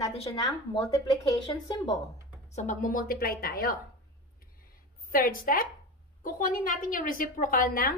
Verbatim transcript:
natin siya ng multiplication symbol. So, magmumultiply tayo. Third step, kukunin natin yung reciprocal ng